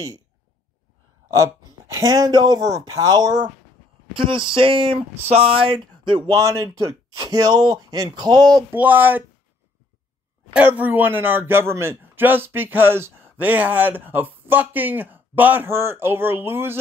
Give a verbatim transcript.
a handover of power to the same side that wanted to kill in cold blood everyone in our government just because they had a fucking butthurt over losing